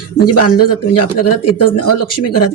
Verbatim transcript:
म्हणजे बांधलं जातं, म्हणजे आपल्या घरात येतच नाही, अलक्ष्मी घरात